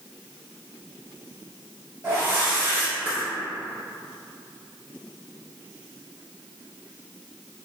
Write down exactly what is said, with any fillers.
(no speech)